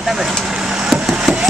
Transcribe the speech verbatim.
Dame.